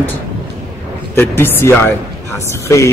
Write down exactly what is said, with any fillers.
A B C I has failed